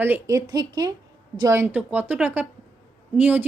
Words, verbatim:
তাহলে এ থেকে জয়ন্ত কত টাকা নিয়োজিত